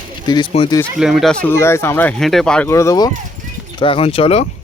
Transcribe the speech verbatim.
তিরিশ পঁয়ত্রিশ কিলোমিটার শুধু গাইস আমরা হেঁটে পার করে দেবো। তো এখন চলো